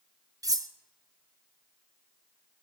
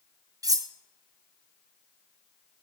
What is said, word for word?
(no speech)